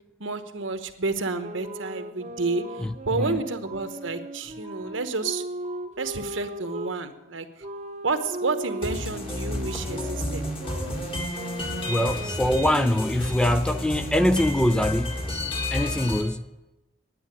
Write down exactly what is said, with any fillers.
much much better and better every day. But when we talk about, like, you know, let's just let's reflect on one. Like, what's what invention do you wish existed? Well, for one, oh, if we are talking anything goes, Abby, anything goes.